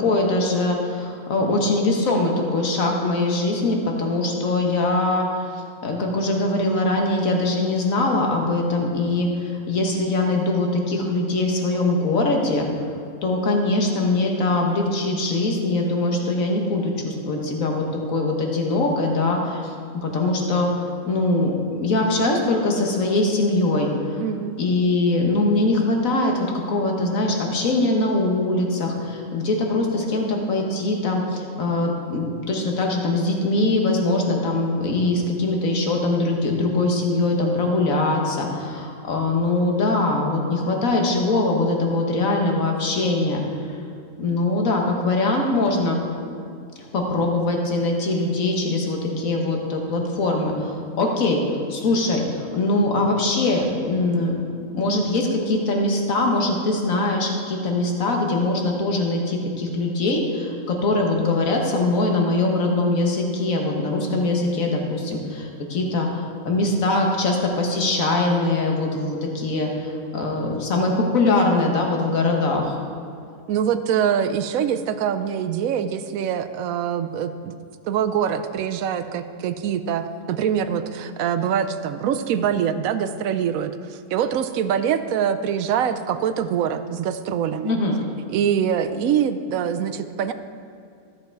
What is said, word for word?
Такой даже очень весомый такой шаг в моей жизни, потому что я, как уже говорила ранее, я даже не знала об этом. И если я найду вот таких людей в своем городе, то, конечно, мне это облегчит жизнь. Я думаю, что я не буду чувствовать себя вот такой вот одинокой, да, потому что, ну, я общаюсь только со своей семьей. И, ну, мне не хватает вот какого-то, знаешь, общения на улицах, где-то просто с кем-то пойти, там, э, точно так же там с детьми, возможно, там и с какими-то еще там друг- другой семьей там прогуляться. Э, ну да, вот не хватает живого вот этого вот реального общения. Ну да, как вариант можно попробовать найти людей через вот такие вот э, платформы. Окей, слушай, ну а вообще, м, может, есть какие-то места, может, ты знаешь какие-то места, где можно тоже найти таких людей, которые вот говорят со мной на моем родном языке, вот на русском языке, допустим, какие-то места часто посещаемые, вот, вот такие э, самые популярные, да, вот в городах. Ну вот э, еще есть такая у меня идея, если э, в твой город приезжают как- какие-то, например, вот э, бывает, что там русский балет, да, гастролирует, и вот русский балет э, приезжает в какой-то город с гастролями, Мгм. и, и да, значит, понятно,